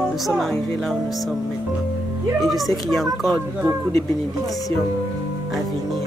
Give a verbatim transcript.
Nous sommes arrivés là où nous sommes maintenant. Et je sais qu'il y a encore beaucoup de bénédictions à venir.